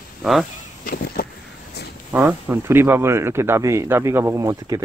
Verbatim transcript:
어? 어? 둘이 밥을 이렇게 나비, 나비가 먹으면 어떻게 돼?